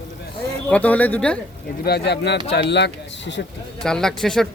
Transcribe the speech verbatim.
কত হলে দুটো? এই দুটো আছে আপনার চার লাখ ছেষট্টি চার লাখ ছেষট্টি